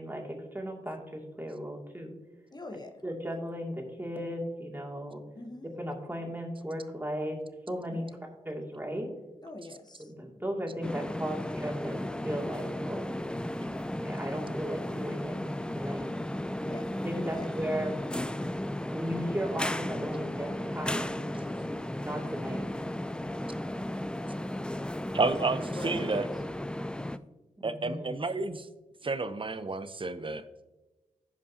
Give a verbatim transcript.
like external factors play a role too. Oh Like yeah. the juggling the kids, you know, Hmm. different appointments, work life, so many Right. pressures, right? Oh yes. Th- Those are things that cause me to just feel like, oh, okay, I don't feel like doing it, you know. Yeah. I think that's where when you hear often that when it's like time, not tonight, I, was- I was saying that a, a, a married friend of mine once said that